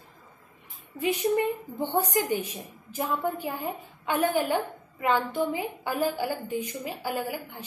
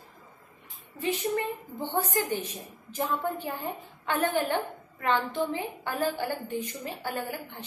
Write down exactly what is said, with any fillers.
विश्व में बहुत से देश हैं जहाँ पर क्या है, अलग अलग प्रांतों में अलग अलग देशों में अलग अलग भाषा